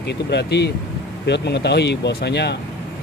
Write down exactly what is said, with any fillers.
Itu berarti pilot mengetahui bahwasanya